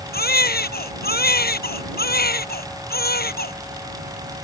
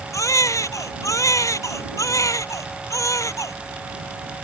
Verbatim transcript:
(no speech)